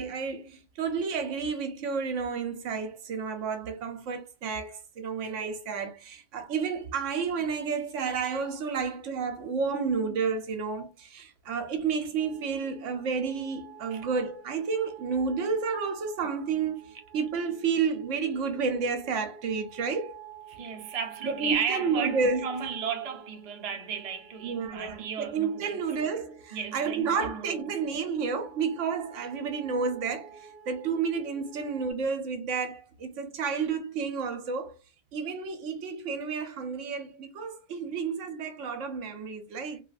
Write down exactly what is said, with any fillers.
I totally agree with your, you know, insights, you know, about the comfort snacks. You know, when I said, uh, even I, when I get sad, I also like to have warm noodles. You know, uh, it makes me feel uh, very uh, good. I think noodles are also something people feel very good when they are sad to eat, right? Yes, The absolutely. I have instant heard noodles. from a lot of people that they like to eat Yeah, Maggi the or instant noodles. noodles. Yes, I the would instant not take the noodles. name here because everybody knows that the two minute instant noodles with that, it's a childhood thing also. Even we eat it when we are hungry, and because it brings us back a lot of memories. Like